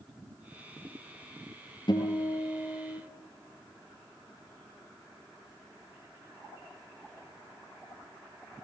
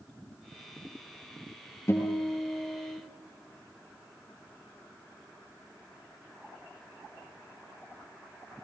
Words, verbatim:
(no speech)